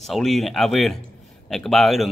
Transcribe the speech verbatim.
sáu ly này a vê này. Đây, cái ba cái đường